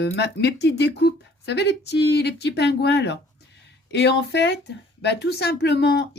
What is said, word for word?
euh, ma, mes petites découpes. Vous savez, les petits, les petits pingouins, là. Et en fait, bah, tout simplement,